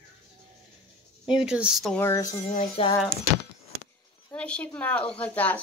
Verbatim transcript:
maybe to the store or something like that. Then I shape them out, look like that.